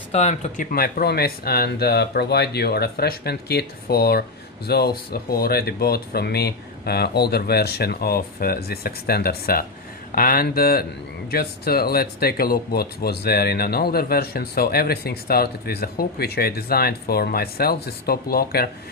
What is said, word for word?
It's time to keep my promise and uh, provide you a refreshment kit for those who already bought from me uh, older version of uh, this extender set. And uh, just uh, let's take a look what was there in an older version. So everything started with a hook which I designed for myself, this top locker.